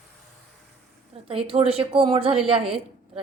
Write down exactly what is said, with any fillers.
तर आता ही थोडेसे कोमट झालेले आहेत.